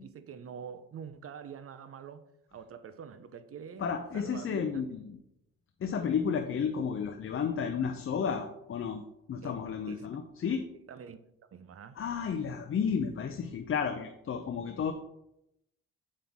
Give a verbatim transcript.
dice que no, nunca haría nada malo a otra persona. Lo que quiere Para, ¿es ese, esa película que él como que los levanta en una soga? ¿O no? No estamos hablando de eso, ¿no? ¿Sí? La misma. Ay, la vi, me parece que, claro, que todo, como que todo